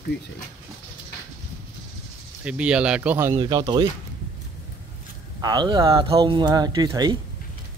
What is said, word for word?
Thì bây giờ là cô Hân người cao tuổi ở thôn Tri Thủy,